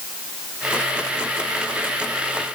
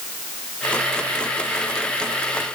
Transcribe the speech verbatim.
(no speech)